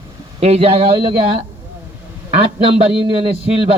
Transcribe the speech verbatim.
এই জায়গা হইল গিয়া আট নাম্বার ইউনিয়নের সিলবাড়ি।